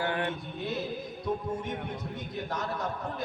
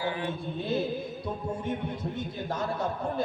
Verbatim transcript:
तो पूरी पृथ्वी के दान का पुण्य